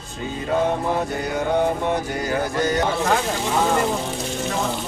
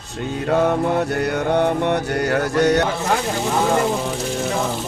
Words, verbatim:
श्रीराम जय राम जय जय